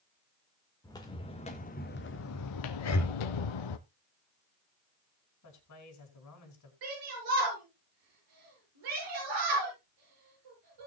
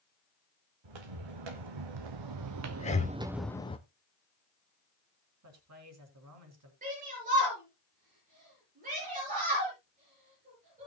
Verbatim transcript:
Such plays as the Romans. De- Leave me alone! Leave me alone!